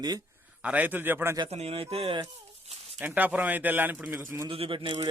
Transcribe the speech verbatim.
ఆ రైతులు చెప్పడం చేత నేనైతే వెంకటాపురం అయితే వెళ్ళాను. ఇప్పుడు మీకు ముందు చూపెట్టిన వీడియో